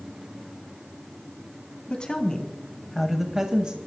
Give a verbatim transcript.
But tell me, how do the peasants